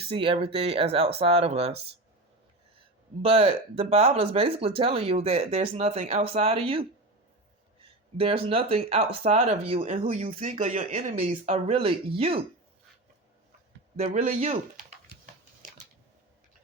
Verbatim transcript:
see everything as outside of us. But the Bible is basically telling you that there's nothing outside of you. There's nothing outside of you, and who you think are your enemies are really you. They're really you.